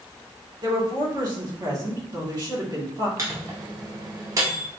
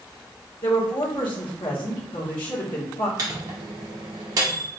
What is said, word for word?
There were four persons present, though there should have been five.